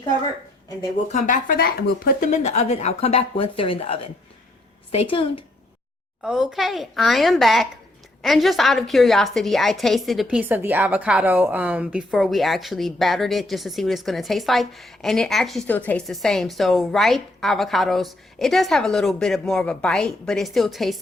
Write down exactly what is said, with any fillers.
covered, and they will come back for that, and we'll put them in the oven. I'll come back once they're in the oven. Stay tuned. Okay, I am back. And just out of curiosity, I tasted a piece of the avocado um, before we actually battered it, just to see what it's going to taste like. And it actually still tastes the same. So ripe avocados, it does have a little bit of more of a bite, but it still tastes